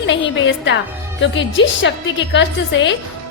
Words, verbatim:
नहीं बेचता, क्योंकि जिस शक्ति के कष्ट से